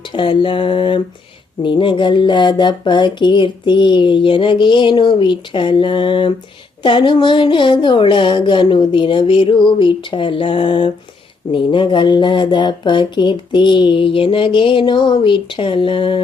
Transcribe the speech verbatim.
Vittala. ನಿನಗಲ್ಲದಪ್ಪ Keerthi ಎನಗೇನು Vittala, ತನುಮನದೊಳಗನು ದಿನವಿರು Vittala. ನಿನಗಲ್ಲದಪ್ಪ Keerthi ಎನಗೇನೋ Vittala.